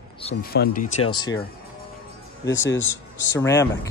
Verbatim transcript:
Some fun details here. This is ceramic.